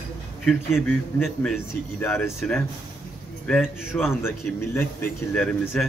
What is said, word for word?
Türkiye Büyük Millet Meclisi idaresine ve şu andaki milletvekillerimize